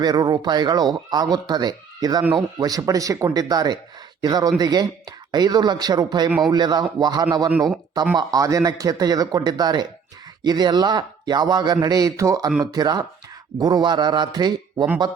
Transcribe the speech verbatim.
ಸಾವಿರ ರೂಪಾಯಿಗಳು ಆಗುತ್ತದೆ. ಇದನ್ನು ವಶಪಡಿಸಿಕೊಂಡಿದ್ದಾರೆ. ಇದರೊಂದಿಗೆ ಐದು ಲಕ್ಷ ರೂಪಾಯಿ ಮೌಲ್ಯದ ವಾಹನವನ್ನು ತಮ್ಮ ಆಧೀನಕ್ಕೆ ತೆಗೆದುಕೊಂಡಿದ್ದಾರೆ. ಇದೆಲ್ಲ ಯಾವಾಗ ನಡೆಯಿತು ಅನ್ನುತ್ತೀರಾ? ಗುರುವಾರ ರಾತ್ರಿ ಒಂಬತ್ತು